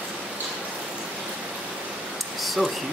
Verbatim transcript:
So huge.